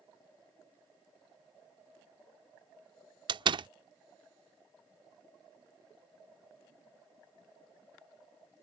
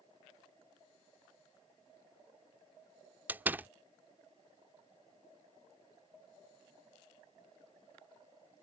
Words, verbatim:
(no speech)